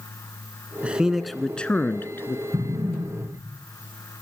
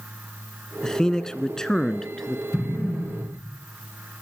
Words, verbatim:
The phoenix returned to the